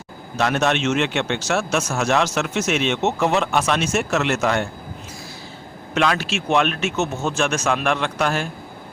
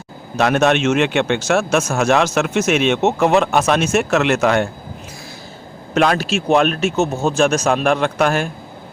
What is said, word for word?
दानेदार यूरिया की अपेक्षा दस हज़ार सरफेस एरिया को कवर आसानी से कर लेता है। प्लांट की क्वालिटी को बहुत ज़्यादा शानदार रखता है।